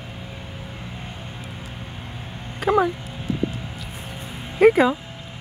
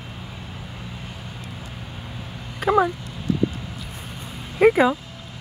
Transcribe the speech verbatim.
Come on. Here you go.